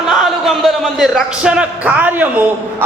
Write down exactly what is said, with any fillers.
నాలుగు వందల మంది రక్షణ కార్యము